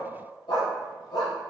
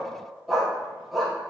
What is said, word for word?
(no speech)